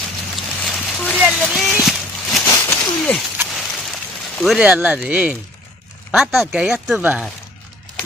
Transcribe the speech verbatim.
ఊరి అల్లరి ఊరి అల్లరి పాతాక ఎత్తు బార్